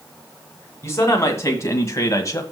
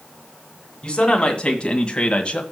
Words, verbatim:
You said I might take to any trade I chose.